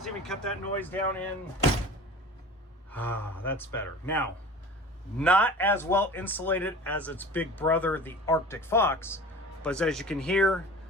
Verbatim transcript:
Let's even cut that noise down in. Ah, that's better. Now, not as well insulated as its big brother, the Arctic Fox, but as you can hear,